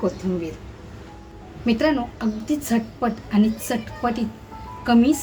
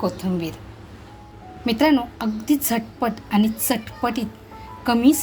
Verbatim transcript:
कोथिंबीर. मित्रांनो, अगदी झटपट आणि चटपटीत कमी